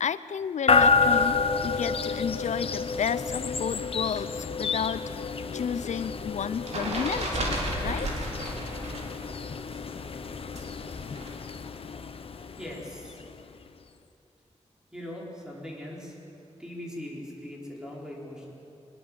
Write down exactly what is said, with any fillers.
I think we're lucky we get to enjoy the best of both worlds without choosing one permanently, right? Yes. You know, something else? T V series creates a long emotion.